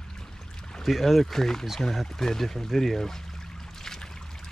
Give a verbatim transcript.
The other creek is going to have to be a different video.